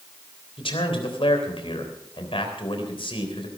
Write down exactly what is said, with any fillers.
He turned to the flare computer and back to what he could see through the